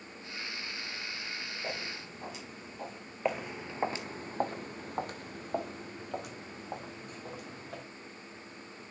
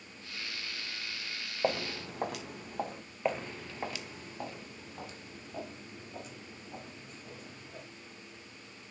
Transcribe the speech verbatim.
(no speech)